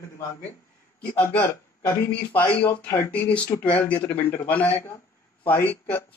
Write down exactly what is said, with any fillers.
दिमाग में कि अगर कभी भी five of thirteen is to twelve दिया तो रिमाइंडर वन आएगा, फाइव